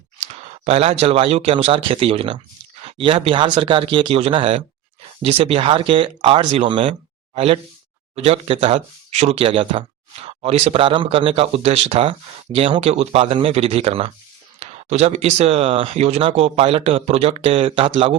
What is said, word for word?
पहला, जलवायु के अनुसार खेती योजना। यह बिहार सरकार की एक योजना है जिसे बिहार के आठ जिलों में पायलट प्रोजेक्ट के तहत शुरू किया गया था और इसे प्रारंभ करने का उद्देश्य था गेहूं के उत्पादन में वृद्धि करना। तो जब इस योजना को पायलट प्रोजेक्ट के तहत लागू